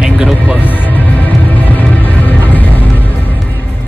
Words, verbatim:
en grupos.